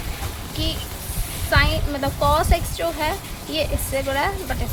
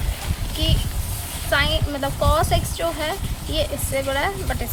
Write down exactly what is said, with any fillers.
कि साइन मतलब cos x जो है ये इससे बड़ा है बट